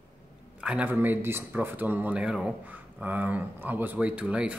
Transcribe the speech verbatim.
I never made decent profit on Monero. Um, I was way too late